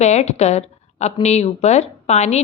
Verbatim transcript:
बैठकर अपने ऊपर पानी